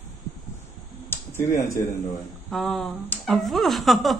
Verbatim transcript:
Serius aja dan doang. Oh, apa?